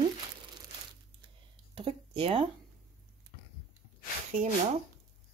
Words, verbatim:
drückt ihr Creme